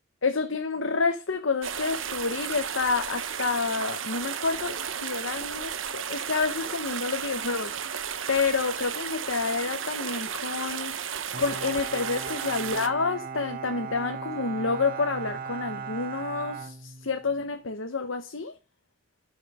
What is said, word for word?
Eso tiene un resto de cosas que descubrir y hasta, hasta, no me acuerdo si era anime, es que a veces comiendo los videojuegos, pero creo que en G T A era también con, con N P Cs que si hablabas, ta- también te daban como un logro por hablar con algunos ciertos N P Cs o algo así.